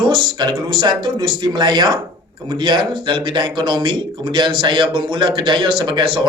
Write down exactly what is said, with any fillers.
Dus, kalau kelulusan tu Universiti Malaya, kemudian dalam bidang ekonomi, kemudian saya bermula kerjaya sebagai seorang